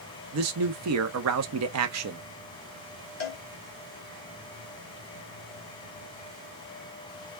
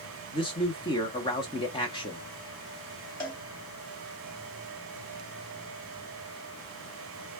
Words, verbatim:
This new fear aroused me to action.